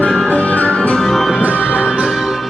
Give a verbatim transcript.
(no speech)